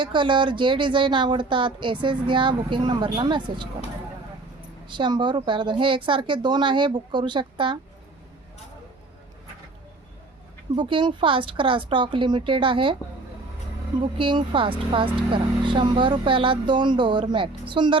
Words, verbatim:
Colour जे design आवडतात S S घ्या, बुकिंग नंबरला मेसेज करा. शंभर रुपयाला दोन. हे एकसारखे दोन आहे, बुक करू शकता. बुकिंग फास्ट करा, स्टॉक लिमिटेड आहे. बुकिंग फास्ट फास्ट करा. शंभर रुपयाला दोन डोअर मॅट. सुंदर